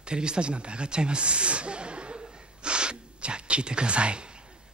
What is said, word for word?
テレビスタジオなんて上がっちゃいます。じゃあ聞いてください。